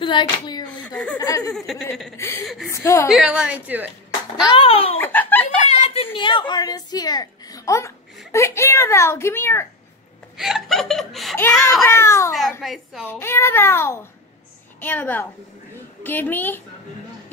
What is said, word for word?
But I clearly don't know how to do it. So. Here, let me do it. No! You might have the nail artist here. Um, Annabelle, give me your... Annabelle! Ow, I stabbed myself. Annabelle! Annabelle, give me...